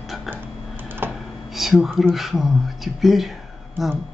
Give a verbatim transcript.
Так. Все хорошо. Теперь нам